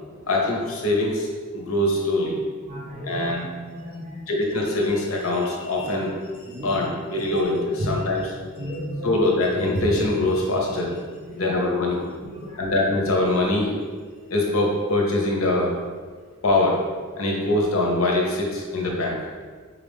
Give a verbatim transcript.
I think savings grows slowly, and traditional savings accounts often earn very low interest, sometimes so low that inflation grows faster than our money. And that means our money is pu- purchasing the power and it goes down while it sits in the bank.